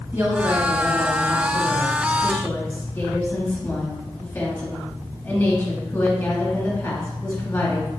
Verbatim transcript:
The older I grew, the shores, gators in the swamp, the phantom, and nature, who had gathered in the past, was provided